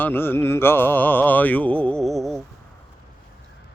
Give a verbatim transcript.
하는가요?